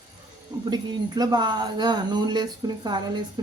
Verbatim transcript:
ఇప్పుడు ఇంట్లో బాగా నూనెలు వేసుకుని కారాలు వేసుకుని